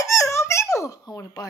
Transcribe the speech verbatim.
People, I want to buy